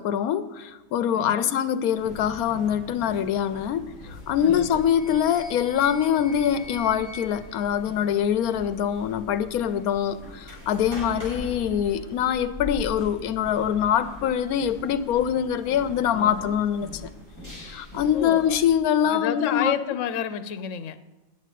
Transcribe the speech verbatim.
அப்புறம் ஒரு அரசாங்க தேர்வுக்காக வந்துட்டு நான் ரெடி ஆனேன். அந்த ம். சமயத்துல எல்லாமே வந்து என் என் வாழ்க்கையில, அதாவது என்னோட எழுதுற விதம், நான் படிக்கிற விதம், அதே மாரி நான் எப்படி ஒரு என்னோட ஒரு நாட்பொழுது எப்படி போகுதுங்கிறதையே வந்து நான் மாத்தணும்னு நெனச்சேன். ஓ! அந்த விஷயங்கள்லாம் அதாவது வந்து மா ஆயத்தமாக ஆரம்பிச்சீங்க நீங்க.